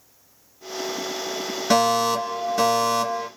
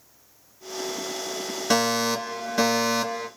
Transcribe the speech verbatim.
(no speech)